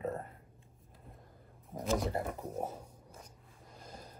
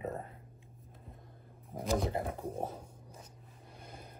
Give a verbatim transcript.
Those are kind of cool.